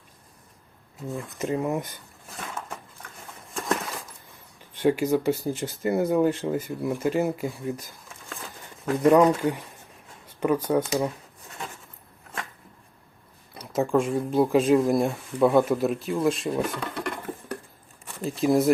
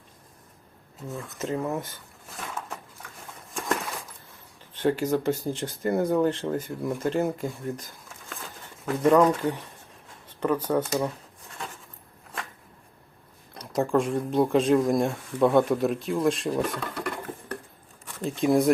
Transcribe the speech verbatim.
Не втрималось. Всякі запасні частини залишились від материнки, від, від рамки з процесора. Також від блока живлення багато дротів лишилося, які не